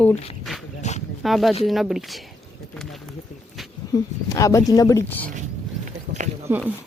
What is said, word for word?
આ બાજુ નબળી છે, આ બાજુ નબળી છે.